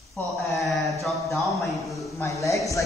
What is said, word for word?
for, uh, drop down my, my legs like